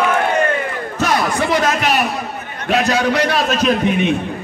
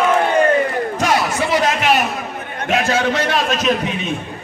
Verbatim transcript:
ta saboda haka ga jarumai na tsakiyar fili